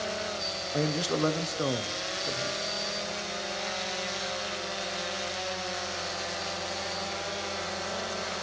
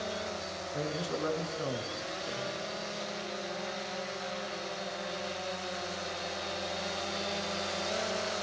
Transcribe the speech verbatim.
I am just a living stone.